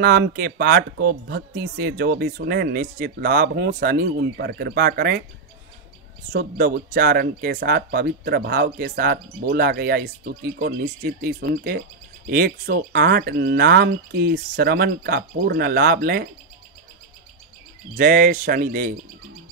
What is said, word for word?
नाम के पाठ को भक्ति से जो भी सुने निश्चित लाभ हो। शनि उन पर कृपा करें। शुद्ध उच्चारण के साथ पवित्र भाव के साथ बोला गया स्तुति को निश्चित ही सुन के एक सौ आठ नाम की श्रवण का पूर्ण लाभ लें। जय शनिदेव।